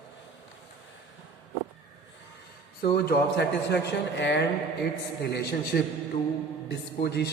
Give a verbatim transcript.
So job satisfaction and its relationship to disposition